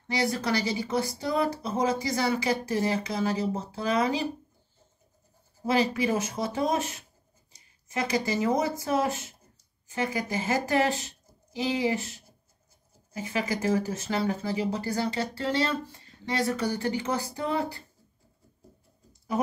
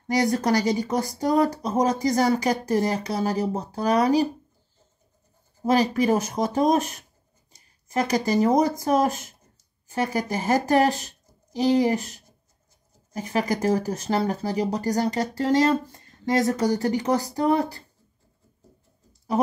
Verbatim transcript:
Nézzük a negyedik osztalt, ahol a tizenkettőnél kell nagyobbat találni. Van egy piros hatos, fekete nyolcas, fekete hetes, és egy fekete ötös, nem lett nagyobb a tizenkettőnél. Nézzük az ötödik osztalt.